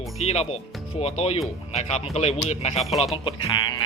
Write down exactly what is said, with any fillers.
ที่ระบบฟัวโต้อยู่นะครับมันก็เลยวืดนะครับเพราะเราต้องกดค้างนะ